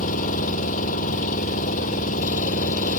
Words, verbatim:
(no speech)